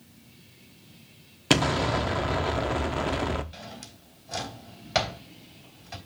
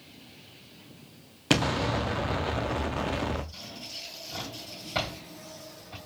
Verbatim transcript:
(no speech)